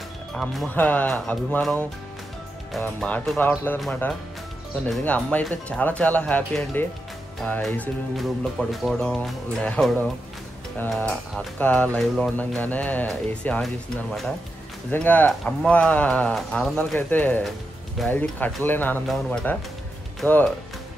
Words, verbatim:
అమ్మ అభిమానం మాటలు రావట్లేదు అనమాట. సో నిజంగా అమ్మ అయితే చాలా చాలా హ్యాపీ అండి. ఏసీ రూమ్లో పడుకోవడం, లేవడం, అక్క లైవ్లో ఉండగానే ఏసీ ఆన్ చేసింది అనమాట. నిజంగా అమ్మ ఆనందానికైతే వాల్యూ కట్టలేని ఆనందం అనమాట. సో